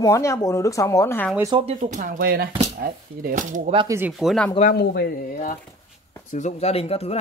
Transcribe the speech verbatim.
món nha, bộ nồi Đức sáu món hàng với shop tiếp tục hàng về này. Đấy, thì để phục vụ các bác cái dịp cuối năm các bác mua về để uh, sử dụng gia đình các thứ này.